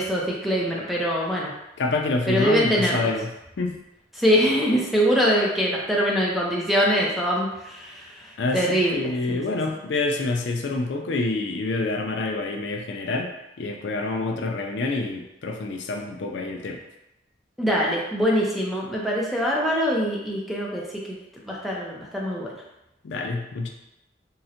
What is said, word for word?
esos disclaimers, pero bueno. Capaz que lo pero deben tener. Sí, seguro de que los términos y condiciones son así, terribles. Sí, bueno, sí, voy a ver si me asesoro un poco y, y veo de armar algo ahí medio general y después armamos otra reunión y profundizamos un poco ahí el tema. Dale, buenísimo, me parece bárbaro y, y creo que sí que va a estar, va a estar muy bueno. Dale, muchas